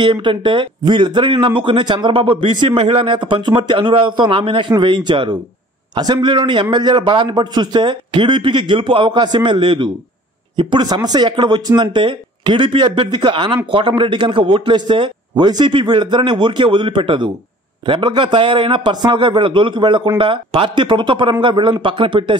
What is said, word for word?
ఏమిటంటే వీళ్ళిద్దరిని నమ్ముకునే చంద్రబాబు బీసీ మహిళా నేత పంచుమర్తి అనురాధతో నామినేషన్ వేయించారు. అసెంబ్లీలోని ఎమ్మెల్యేల బలాన్ని బట్టి చూస్తే టీడీపీకి గెలుపు అవకాశమే లేదు. ఇప్పుడు సమస్య ఎక్కడ వచ్చిందంటే టీడీపీ అభ్యర్థికి ఆనం కోటమిరెడ్డి కనుక ఓట్లేస్తే వైసీపీ వీళ్ళిద్దరిని ఊరికే వదిలిపెట్టదు. రెబల్ గా తయారైన పర్సనల్ గా వీళ్ళ జోలికి వెళ్లకుండా పార్టీ ప్రభుత్వ పరంగా వీళ్ళని పక్కన పెట్టేసి